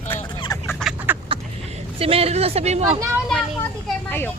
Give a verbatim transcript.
Si Mary, sasabihin mo. Wala, wala ako, di kayo mati.